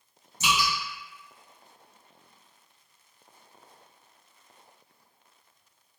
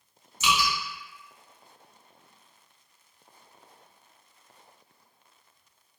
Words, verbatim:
(no speech)